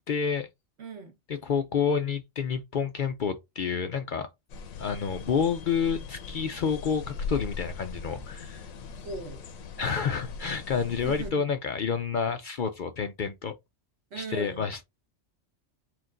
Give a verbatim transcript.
で、うん。で、高校に行って日本拳法っていう、なんか、あの、防具付き総合格闘技みたいな感じの ほ感じで、割となんかいろんなスポーツを転々とう。うしてまん。し